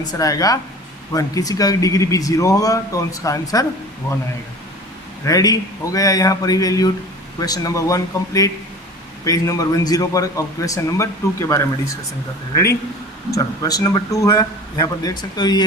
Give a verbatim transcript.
Answer आएगा one. किसी का डिग्री भी जीरो होगा तो उसका आंसर वन आएगा। रेडी हो गया यहाँ पर evaluate. Question number one complete. Page number one zero पर अब क्वेश्चन नंबर टू के बारे में डिस्कशन करते हैं। रेडी, चलो क्वेश्चन नंबर टू है, यहाँ पर देख सकते हो ये